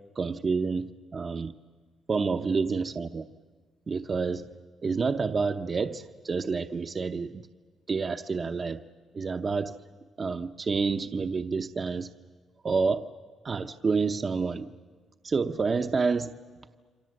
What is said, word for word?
confusing um, form of losing someone because it's not about death, just like we said, it, they are still alive. It's about um, change, maybe distance, or outgrowing someone. So, for instance,